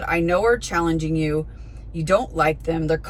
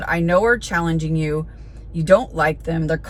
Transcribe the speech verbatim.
I know are challenging you. You don't like them. They're